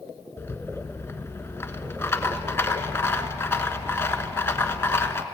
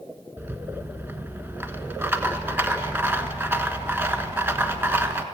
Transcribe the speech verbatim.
(no speech)